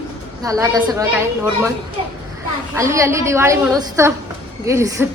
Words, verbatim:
झालं आता सगळं काय नॉर्मल. आली आली दिवाळी म्हणून गेली